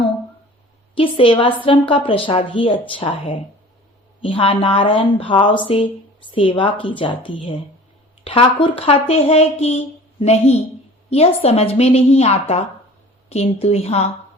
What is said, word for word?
हूँ कि सेवाश्रम का प्रसाद ही अच्छा है। यहाँ नारायण भाव से सेवा की जाती है। ठाकुर खाते हैं कि नहीं यह समझ में नहीं आता, किंतु यहाँ